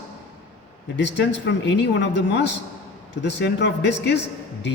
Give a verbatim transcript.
The distance from any one of the mass to the center of disk is d.